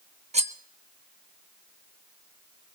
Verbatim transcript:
(no speech)